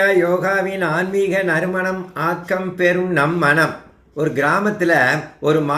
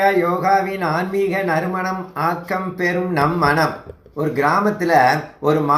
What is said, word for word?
யோகாவின் ஆன்மீக நறுமணம் ஆக்கம் பெறும் நம் மனம். ஒரு கிராமத்தில் ஒரு